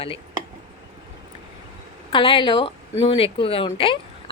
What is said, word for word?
కళాయిలో నూనె ఎక్కువగా ఉంటే